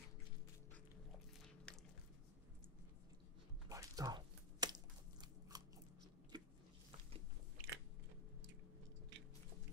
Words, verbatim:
맛있다.